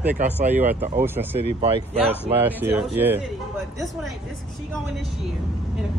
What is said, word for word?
I think I saw you at the Ocean City Bike Fest yep, last year. Yeah. City, but this one ain't. This she going this year.